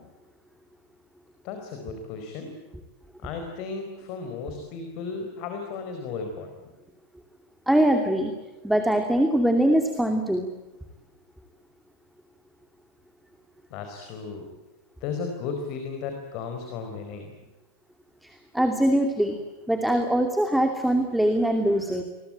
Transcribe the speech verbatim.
That's a good question. I think for most people, having fun is more important. I agree, but I think winning is fun too. That's true. There's a good feeling that comes from winning. Absolutely, but I've also had fun playing and losing.